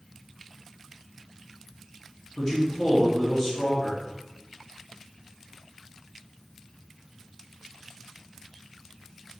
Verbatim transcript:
Would you pull a little stronger?